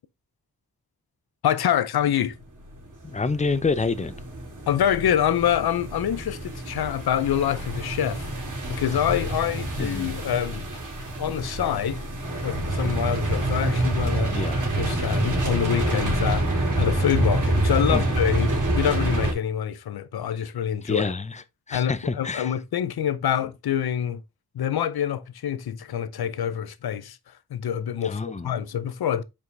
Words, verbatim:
Hi Tarek, how are you? I'm doing good. How you doing? I'm very good. I'm uh, I'm I'm interested to chat about your life as a chef because I I do um, on the side of some of my other jobs. I actually run a Yeah. just um, on the weekends at, at a food market, which I love doing. We don't really make any money from it, but I just really enjoy it. Yeah. And and and we're thinking about doing. There might be an opportunity to kind of take over a space and do it a bit more full Oh, time. So before I